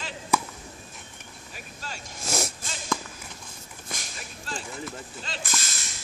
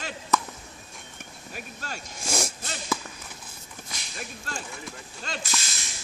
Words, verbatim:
Take it back. Head. Take it back. Head.